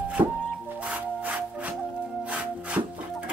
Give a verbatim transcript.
(no speech)